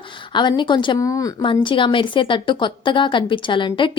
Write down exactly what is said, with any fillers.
అవన్నీ కొంచెం మంచిగా మెరిసేటట్టు కొత్తగా కనిపించాలంటే